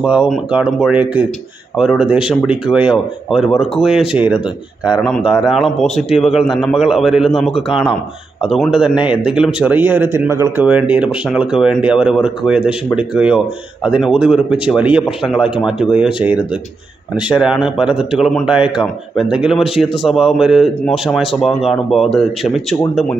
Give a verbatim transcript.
ഭാവം കാണുമ്പോഴേക്ക് അവരോട് ദേഷ്യം പിടിക്കുകയോ അവർ വെറുക്കുകയോ ചെയ്യരുത്. കാരണം ധാരാളം പോസിറ്റീവുകൾ, നന്മകൾ അവരിൽ നമുക്ക് കാണാം. അതുകൊണ്ട് തന്നെ എന്തെങ്കിലും ചെറിയ ഒരു തിന്മകൾക്ക് വേണ്ടി, ഒരു പ്രശ്നങ്ങൾക്ക് വേണ്ടി അവർ വെറുക്കുകയോ ദേഷ്യം പിടിക്കുകയോ അതിനെ ഊതിവെറുപ്പിച്ച് വലിയ പ്രശ്നങ്ങളാക്കി മാറ്റുകയോ ചെയ്യരുത്. മനുഷ്യരാണ്, പല തെറ്റുകളും ഉണ്ടായേക്കാം. എന്തെങ്കിലും ഒരു ചീത്ത സ്വഭാവം, ഒരു മോശമായ സ്വഭാവം കാണുമ്പോൾ അത് ക്ഷമിച്ചുകൊണ്ട് മുൻ